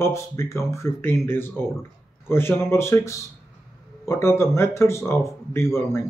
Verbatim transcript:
pups become fifteen days old. Question number six. What are the methods of deworming?